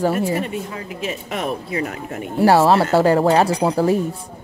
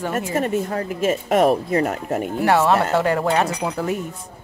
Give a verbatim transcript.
That's going to be hard to get. Oh, you're not going to use No, I'm going to throw that away. I just want the leaves.